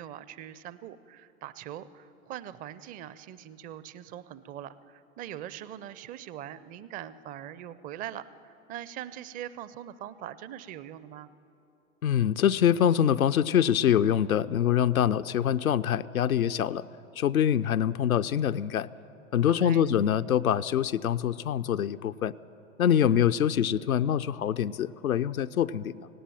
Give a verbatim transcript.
啊去散步、打球，换个环境啊，心情就轻松很多了。那有的时候呢，休息完灵感反而又回来了。那像这些放松的方法，真的是有用的吗？嗯，这些放松的方式确实是有用的，能够让大脑切换状态，压力也小了，说不定还能碰到新的灵感。很多创作 OK，者呢，都把休息当做创作的一部分。那你有没有休息时突然冒出好点子，后来用在作品里呢？